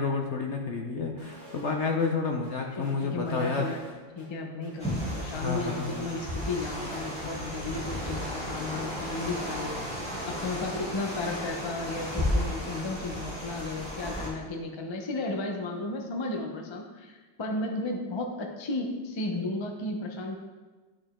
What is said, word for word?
Robot थोड़ी ना खरीदी है। तो बाकायदा भाई थोड़ा मजाक कम मुझे बताओ यार। ठीक है अब नहीं करूँगा। अपने पास इतना सारा पैसा या चीज़ों की घोषणा क्या करना है कि नहीं करना, इसीलिए एडवाइस मांग रहा हूँ। मैं समझ रहा हूँ प्रशांत, पर मैं तुम्हें बहुत अच्छी सीख दूंगा कि प्रशांत